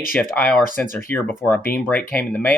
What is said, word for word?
makeshift I R sensor here before our beam brake came in the mail.